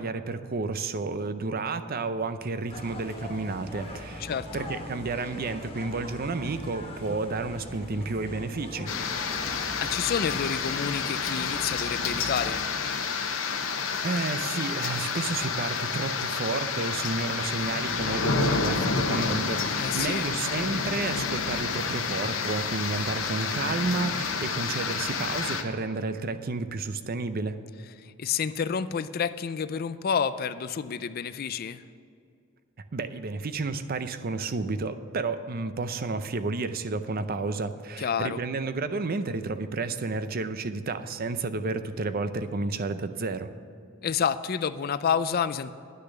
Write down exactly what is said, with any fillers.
cambiare percorso, durata o anche il ritmo delle camminate. Certo. Perché cambiare ambiente o coinvolgere un amico può dare una spinta in più ai benefici. Ma ci sono errori comuni che chi inizia dovrebbe evitare? Eh sì, spesso si parte troppo forte o si ignorano segnali che non devono eh sì. Meglio sempre ascoltare il proprio corpo, quindi andare con calma e concedersi pause per rendere il trekking più sostenibile. E se interrompo il trekking per un po', perdo subito i benefici? Beh, i benefici non spariscono subito, però mm, possono affievolirsi dopo una pausa. Chiaro. Riprendendo gradualmente ritrovi presto energia e lucidità, senza dover tutte le volte ricominciare da zero. Esatto, io dopo una pausa mi sento